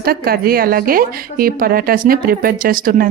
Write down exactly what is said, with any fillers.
Curry అలాగే ఈ parathas ని ప్రిపేర్ చేస్తున్నాను.